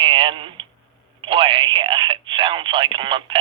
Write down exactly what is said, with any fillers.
And boy, yeah, it sounds like I'm a pet.